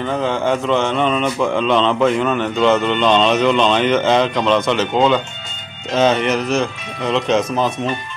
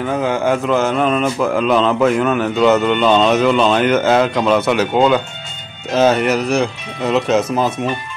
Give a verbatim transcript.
ਇਹ ਦਰਵਾਜ਼ਾ ਨਾ ਉਹਨਾਂ ਨੇ ਲਾਉਣਾ ਭਾਈ ਉਹਨਾਂ ਨੇ ਦਰਵਾਜ਼ਾ ਲਾਉਣ ਵਾਲਾ ਤੇ ਉਹ ਲਾਉਣਾ ਹੀ। ਇਹ ਕਮਰਾ ਸਾਡੇ ਕੋਲ ਇਹ ਇਹਦੇ 'ਚ ਰੱਖਿਆ ਸਮਾਨ ਸਮੂਹ।